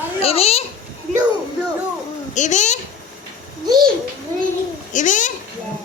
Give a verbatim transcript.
ఇది ఇది ఇది